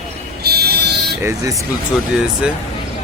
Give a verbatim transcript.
এই যে স্কুল ছুটি হয়েছে।